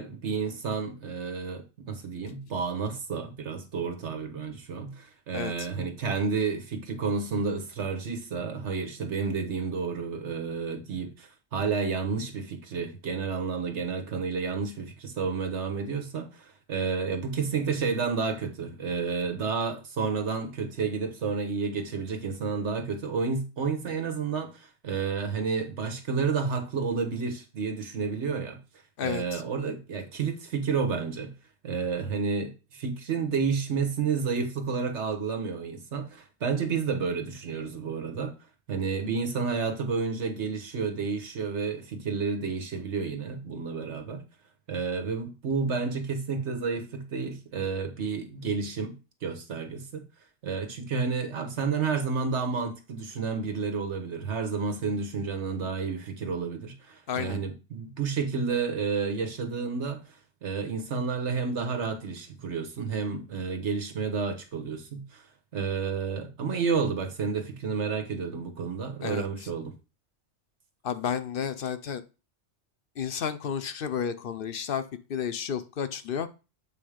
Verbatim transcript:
Bir insan e, nasıl diyeyim bağnazsa biraz doğru tabir bence şu an. E, Evet. Hani kendi fikri konusunda ısrarcıysa hayır işte benim dediğim doğru e, deyip hala yanlış bir fikri genel anlamda genel kanıyla yanlış bir fikri savunmaya devam ediyorsa e, ya bu kesinlikle şeyden daha kötü. E, daha sonradan kötüye gidip sonra iyiye geçebilecek insandan daha kötü. O, ins- o insan en azından e, hani başkaları da haklı olabilir diye düşünebiliyor ya. Ee, Evet. orada ya kilit fikir o bence. Ee, hani fikrin değişmesini zayıflık olarak algılamıyor o insan. Bence biz de böyle düşünüyoruz bu arada. Hani bir insan hayatı boyunca gelişiyor, değişiyor ve fikirleri değişebiliyor yine bununla beraber. Ee, ve bu bence kesinlikle zayıflık değil, ee, bir gelişim göstergesi. Ee, çünkü hani abi senden her zaman daha mantıklı düşünen birileri olabilir. Her zaman senin düşüncenden daha iyi bir fikir olabilir. Ve Aynen. hani bu şekilde e, yaşadığında e, insanlarla hem daha rahat ilişki kuruyorsun hem e, gelişmeye daha açık oluyorsun. E, Ama iyi oldu bak senin de fikrini merak ediyordum bu konuda. Öğrenmiş Evet. oldum. Abi ben de zaten insan konuştukça böyle konular, işler fikri değişiyor, ufku açılıyor.